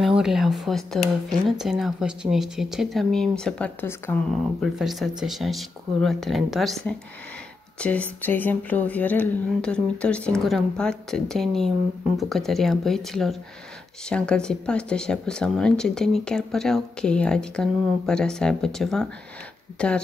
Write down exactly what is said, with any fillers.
Urile au fost finuțe, n-a fost cine știe ce, dar mie mi se par toți cam bulversați așa și cu roatele întoarse. Ce, spre exemplu, Viorel în dormitor, singur în pat, Deni în bucătăria băieților și-a încălzit paste și a pus să mănânce. Deni chiar părea ok, adică nu părea să aibă ceva, dar